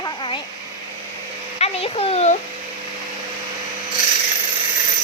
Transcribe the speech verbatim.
ทางไอ้อันนี้คือ